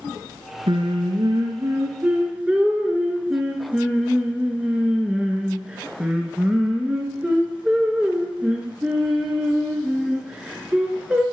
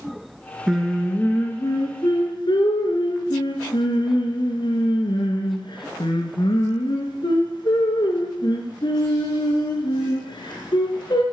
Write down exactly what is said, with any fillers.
(no speech)